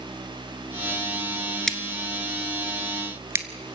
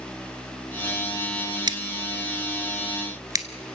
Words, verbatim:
(no speech)